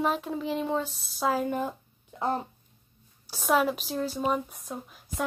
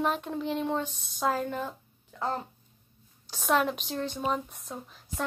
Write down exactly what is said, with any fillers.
not going to be any more sign up, um, sign up series months, so sign